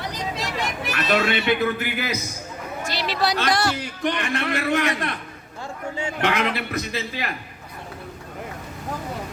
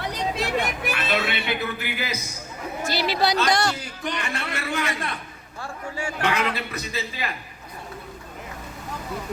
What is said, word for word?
Attorney Vic Rodriguez. Jimmy Bondo. At si Kong number one. Baka maging presidente yan.